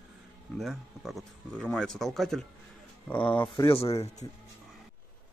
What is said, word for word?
Да, вот так вот зажимается толкатель. Фрезы